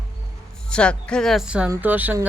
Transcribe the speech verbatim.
చక్కగా సంతోషంగా